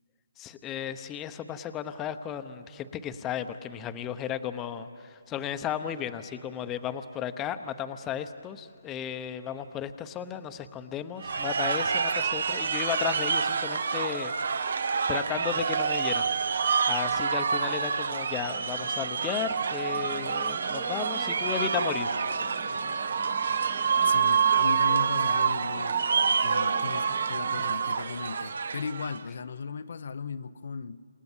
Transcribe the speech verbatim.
S- eh, sí, eso pasa cuando juegas con gente que sabe, porque mis amigos era como, se organizaba muy bien, así como de vamos por acá, matamos a estos, eh, vamos por esta zona, nos escondemos, mata a ese, mata a ese otro, y yo iba atrás de ellos simplemente tratando de que no me vieran. Así que al final era como, ya, vamos a lootear, eh, nos vamos y tú evita morir. Sí, a mí también me pasaba lo mismo en, en esta, con la persona que te comento. Pero igual, o sea, no solo me pasaba lo mismo con,